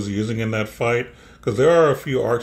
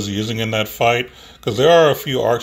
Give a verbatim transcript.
using in that fight, because there are a few arcs